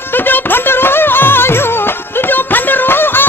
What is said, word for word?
तुझो भंडरो आयो तुझो भंडरो